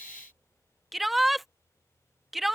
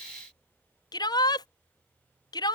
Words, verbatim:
Get off! Get off!